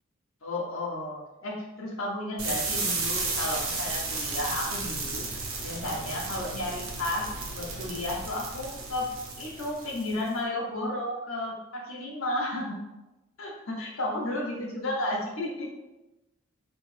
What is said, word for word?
Oo. Eh, terus kamu inget nggak sih dulu kalau misalnya kuliah, aku dulu biasanya kalau nyari tas buat kuliah tuh aku ke itu pinggiran Malioboro ke kaki lima. Kamu dulu gitu juga nggak sih?